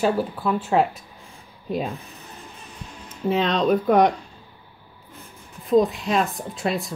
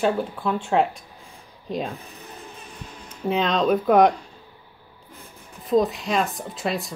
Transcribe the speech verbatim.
with the contract here. Now we've got the fourth house of transformation.